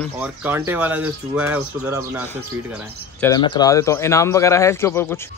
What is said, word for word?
और कांटे वाला जो चूहा है उसको जरा अपने हाथ से फीड कराएं। चले मैं करा देता हूँ। इनाम वगैरह है इसके ऊपर कुछ?